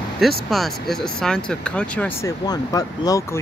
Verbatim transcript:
This bus is assigned to Culture S A one, but local